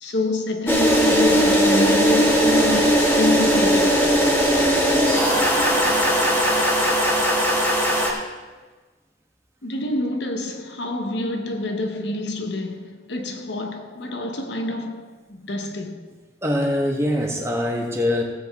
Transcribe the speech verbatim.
So settle yourself and let's start talking together. Did you notice how weird the weather feels today? It's hot, but also kind of dusty. Uh, yes, I just